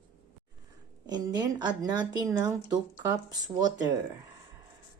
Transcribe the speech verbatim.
And then, add natin ng two cups water.